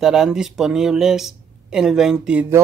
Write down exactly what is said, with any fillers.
estarán disponibles el veintidós